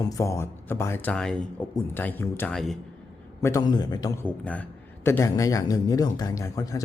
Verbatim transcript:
คอมฟอร์ตสบายใจอบอุ่นใจหิวใจไม่ต้องเหนื่อยไม่ต้องทุกข์นะแต่อย่างในอย่างหนึ่งนี่เรื่องของการงานค่อนข้าง